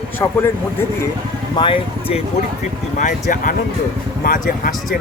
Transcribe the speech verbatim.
সকলের মধ্যে দিয়ে মায়ের যে পরিতৃপ্তি, মায়ের যে আনন্দ, মা যে হাসছেন,